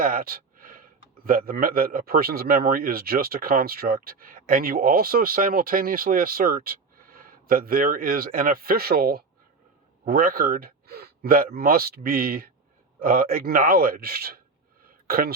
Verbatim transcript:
that that the that a person's memory is just a construct, and you also simultaneously assert that there is an official record that must be uh, acknowledged